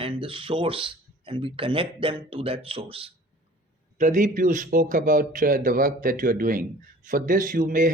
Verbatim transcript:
and the source, and we connect them to that source. Pradeep, you spoke about uh, the work that you're doing. For this, you may